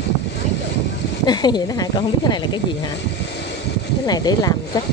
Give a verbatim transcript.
Vậy đó hả? Con không biết cái này là cái gì hả? Cái này để làm chắc